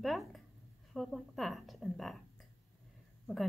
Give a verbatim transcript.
back, fold like that, and back. We're going